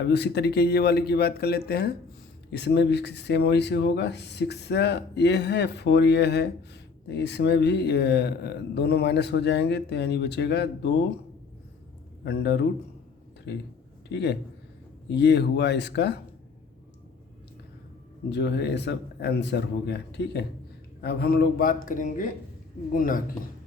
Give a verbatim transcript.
अब उसी तरीके ये वाली की बात कर लेते हैं, इसमें भी सेम वही से होगा। सिक्स ये है, फोर ये है, तो इसमें भी दोनों माइनस हो जाएंगे, तो यानी बचेगा दो अंडर रूट थ्री। ठीक है, ये हुआ इसका जो है ये सब आंसर हो गया। ठीक है, अब हम लोग बात करेंगे गुना की।